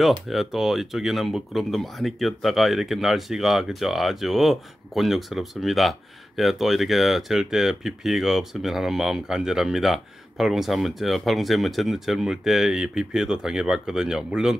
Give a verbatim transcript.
또 이쪽에는 먹구름도 많이 끼었다가 이렇게 날씨가 그저 아주 곤욕스럽습니다. 예, 또 이렇게 절대 비 피해가 없으면 하는 마음 간절합니다. 팔공삼은 팔공삼은 젊을 때 이 비 피해도 당해봤거든요. 물론